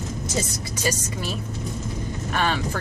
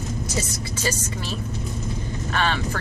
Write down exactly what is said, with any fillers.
tisk tisk me um, for